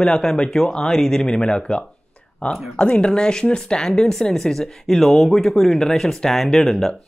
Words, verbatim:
മിനിമലാക്കാൻ പറ്റുമോ ആ രീതിയിൽ മിനിമലാക്കുക. അത് ഇൻ്റർനാഷണൽ സ്റ്റാൻഡേർഡ്സിനനുസരിച്ച് ഈ ലോഗോയ്ക്കൊക്കെ ഒരു ഇൻ്റർനാഷണൽ സ്റ്റാൻഡേർഡ് ഉണ്ട്.